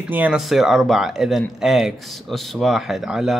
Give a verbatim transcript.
اثنين تصير أربعة، إذن إكس أس واحد على